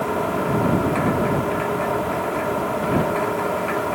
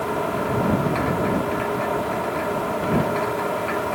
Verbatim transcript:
(no speech)